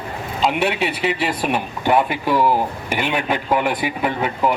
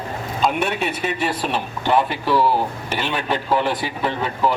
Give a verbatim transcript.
అందరికి ఎడ్యుకేట్ చేస్తున్నాం. Traffic helmet పెట్టుకోవాలి, సీట్ బెల్ట్ పెట్టుకోవాలి.